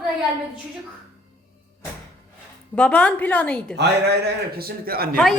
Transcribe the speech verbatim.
da gelmedi çocuk. Baban planıydı. Hayır hayır hayır kesinlikle anne. Hayır.